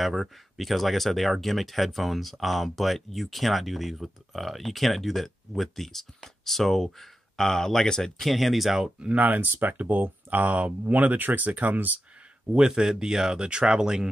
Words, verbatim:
ever, because like I said, they are gimmicked headphones, um, but you cannot do these with, uh, you cannot do that with these. So, uh, like I said, can't hand these out, not inspectable. Um, one of the tricks that comes with it, the, uh, the traveling